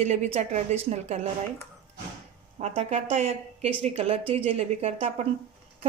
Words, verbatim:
जिलेबीचा traditional colour आहे। आता करता या केशरी कलरची जिलेबी करता आपण